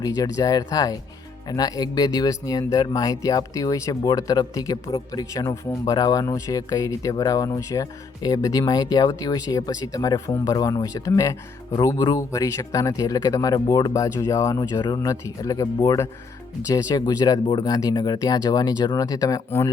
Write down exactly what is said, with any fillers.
Result જાહેર થાય એના એક બે દિવસની અંદર માહિતી આપતી હોય છે બોર્ડ તરફથી કે પૂરક પરીક્ષાનું ફોર્મ ભરાવાનું છે, કઈ રીતે ભરાવાનું છે, એ બધી માહિતી આવતી હોય છે. એ પછી તમારે ફોર્મ ભરવાનું હોય છે. તમે રૂબરૂ ભરી શકતા નથી, એટલે કે તમારે બોર્ડ બાજુ જવાનું જરૂર નથી. એટલે કે બોર્ડ જે છે ગુજરાત બોર્ડ ગાંધીનગર, ત્યાં જવાની જરૂર નથી. તમે ઓનલાઈન